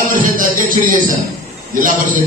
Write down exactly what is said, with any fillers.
పరిషత్ అధ్యక్షుడు చేశాను. జిల్లా పరిషత్